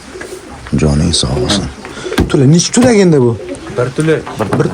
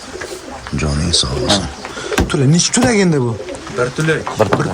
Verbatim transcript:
Johnny sağ olasın. Tüle, neçik tülegen de bu? Bir tülek. Bir